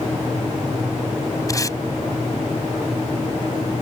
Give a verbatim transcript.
(no speech)